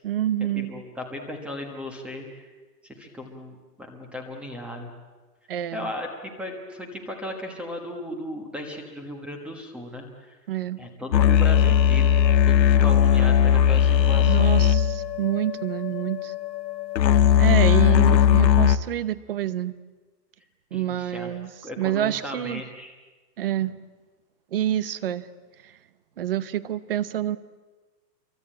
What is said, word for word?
É tipo, Uhum. tá bem pertinho ali de você, você fica mu- é muito agoniado. É, É, ah, tipo, é- foi tipo aquela questão lá do, do, da enchente do Rio Grande do Sul, né? é. É, todo mundo, o Brasil inteiro, todo mundo ficou agoniado vendo aquela situação. Nossa, muito, né? Muito. É, e reconstruir depois, né? Iniciar Mas, mas eu acho que economicamente. é, isso é. Mas eu fico pensando